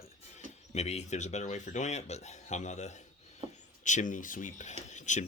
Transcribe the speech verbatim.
Maybe there's a better way for doing it, but I'm not a chimney sweep, chim